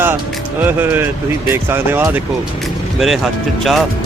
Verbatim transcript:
ਓਏ ਹੋਏ ਤੁਸੀਂ ਦੇਖ ਸਕਦੇ ਹੋ, ਆਹ ਦੇਖੋ ਮੇਰੇ ਹੱਥ 'ਚ ਚਾਹ